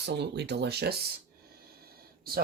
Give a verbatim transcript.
absolutely delicious.